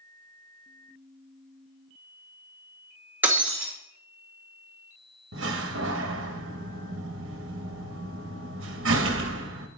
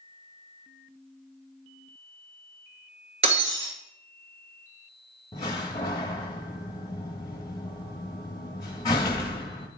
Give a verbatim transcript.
(no speech)